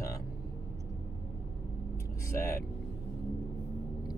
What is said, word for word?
time. Sad.